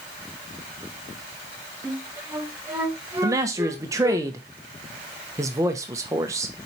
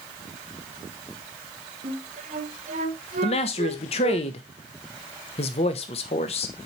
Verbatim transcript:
The master is betrayed. His voice was hoarse.